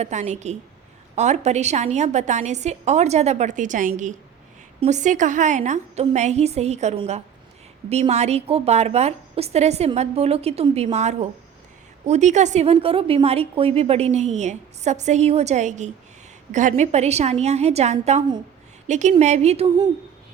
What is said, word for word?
बताने की, और परेशानियां बताने से और ज़्यादा बढ़ती जाएंगी। मुझसे कहा है ना तो मैं ही सही करूँगा। बीमारी को बार बार उस तरह से मत बोलो कि तुम बीमार हो। ऊदी का सेवन करो, बीमारी कोई भी बड़ी नहीं है, सब सही हो जाएगी। घर में परेशानियां हैं जानता हूँ, लेकिन मैं भी तो हूँ।